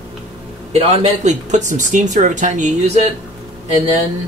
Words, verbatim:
it automatically puts some steam through every time you use it, and then